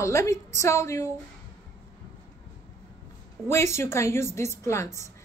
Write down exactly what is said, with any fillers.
Let me tell you ways you can use this plant.